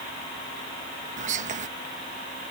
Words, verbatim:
Shut the